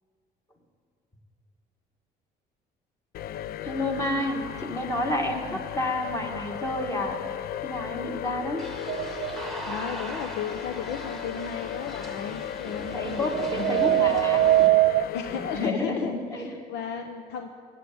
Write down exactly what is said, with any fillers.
Hello Mai, chị nghe nói là em sắp ra ngoài này chơi à? Khi nào em định ra đấy? Ờ, đúng rồi chị, cho chị biết thông tin này đó bạn. Facebook, trên Facebook à? Và thông